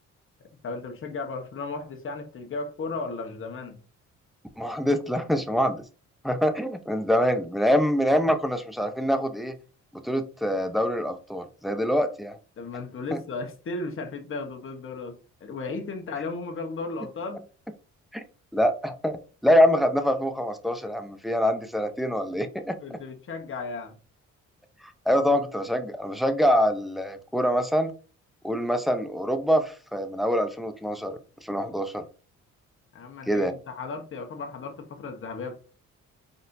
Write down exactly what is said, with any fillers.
طب انت بتشجع برشلونة محدث يعني في تشجيع الكورة ولا من زمان؟ محدث؟ لا مش محدث. من زمان، من ايام من ايام ما كناش مش عارفين ناخد ايه بطولة آه، دوري الابطال زي دلوقتي يعني. طب ما انتوا لسه ستيل مش عارفين تاخدوا دوري الدوري وعيت انت عليهم هم بياخدوا دوري الأبطال. لا لا يا عم، خدناه في ألفين وخمستاشر يا عم، في انا عندي سنتين ولا ايه؟ كنت بتشجع يعني. ايوه طبعا كنت بشجع، انا بشجع الكورة مثلا، قول مثلا اوروبا في من اول ألفين واتناشر ألفين وحداشر أهم حاجة كده. انت حضرت، يعتبر حضرت الفترة الذهبية